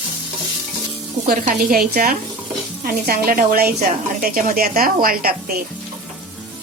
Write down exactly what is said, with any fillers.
Cooker खाली घ्यायचा आणि चांगला ढवळायचा आणि त्याच्यामध्ये आता वाल टाकते.